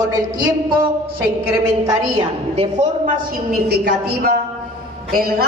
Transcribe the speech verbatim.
Con el tiempo se incrementarían de forma significativa el gasto